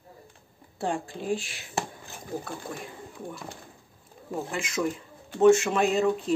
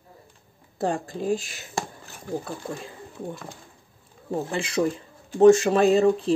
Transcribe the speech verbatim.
Так, лещ. О, какой. О, ну, большой. Больше моей руки.